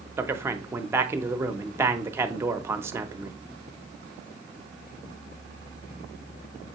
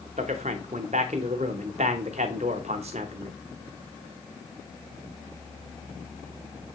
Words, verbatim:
Doctor Frank went back into the room and banged the cabin door upon Snap and me.